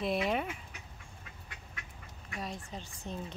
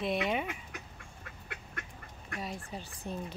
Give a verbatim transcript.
Here guys are singing.